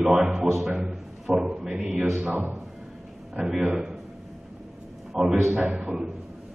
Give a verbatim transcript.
law enforcement for many years now, and we are always thankful